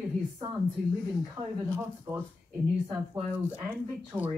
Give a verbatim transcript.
of his sons who live in COVID hotspots in New South Wales and Victoria.